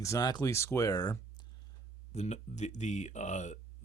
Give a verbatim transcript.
exactly square the the, the uh,